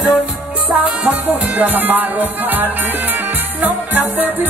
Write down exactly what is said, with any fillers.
นุนสร้างความมุ่งระบาดรมพันน้องจับมือพี่